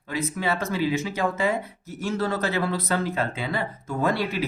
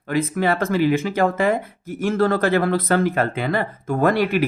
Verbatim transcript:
और इसमें आपस में रिलेशन क्या होता है कि इन दोनों का जब हम लोग सम निकालते हैं ना तो एक सौ अस्सी डिग्री